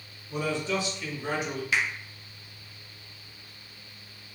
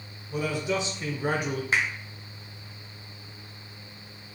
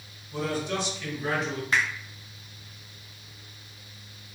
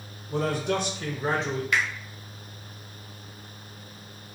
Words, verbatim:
Well, as dusk came gradually